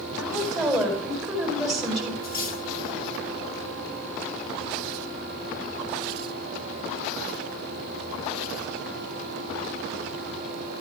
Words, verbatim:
Don't tell her. You couldn't listen to her.